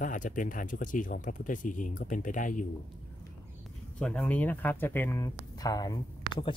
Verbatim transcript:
ก็อาจจะเป็นฐานชุกชีของพระพุทธสีหิงก็เป็นไปได้อยู่ส่วนทางนี้นะครับจะเป็นฐานชุก